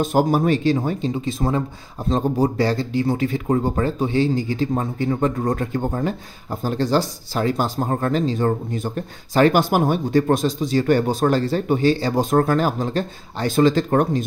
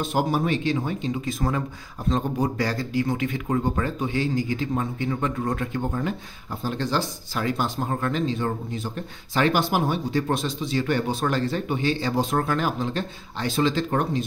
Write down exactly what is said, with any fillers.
সব মানুহ একেই নহয় কিন্তু কিছুমানে আপোনালোকক বহুত বেয়াকৈ ডিমোটিভেট কৰিব পাৰে তো সেই নিগেটিভ মানুহখিনিৰ পৰা দূৰত ৰাখিবৰ কাৰণে আপোনালোকে জাষ্ট চাৰি পাঁচ মাহৰ কাৰণে নিজৰ নিজকে চাৰি পাঁচ মাহ নহয় গোটেই প্ৰচেছটো যিহেতু এবছৰ লাগি যায় তো সেই এবছৰৰ কাৰণে আপোনালোকে আইসোলেটেড কৰক